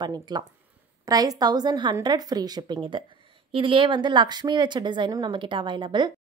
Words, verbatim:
பண்ணிக்கலாம். Price thousand hundred free shipping. இது இதுலேயே வந்து லக்ஷ்மி வச்ச டிசைனும் நம்மக்கிட்ட அவைலபிள்.